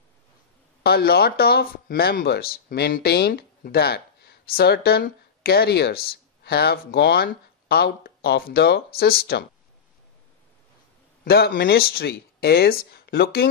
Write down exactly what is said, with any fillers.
A lot of members maintained that certain carriers have gone out of the system. The ministry is looking